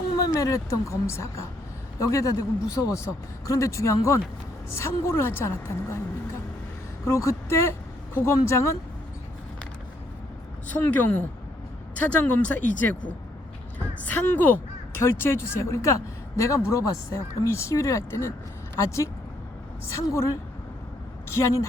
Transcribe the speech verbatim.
성매매를 했던 검사가 여기에다 대고 무서워서. 그런데 중요한 건 상고를 하지 않았다는 거 아닙니까? 그리고 그때 고검장은 송경우, 차장검사 이재구, 상고 결재해 주세요. 그러니까 내가 물어봤어요. 그럼 이 시위를 할 때는 아직 상고를 기한이